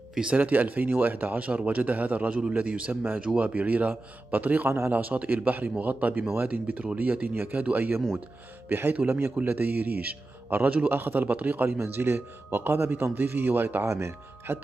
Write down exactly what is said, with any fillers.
في سنة ألفين وإحدى عشر وجد هذا الرجل الذي يسمى جوا بيريرا بطريقا على شاطئ البحر مغطى بمواد بترولية يكاد أن يموت بحيث لم يكن لديه ريش. الرجل أخذ البطريق لمنزله وقام بتنظيفه وإطعامه حتى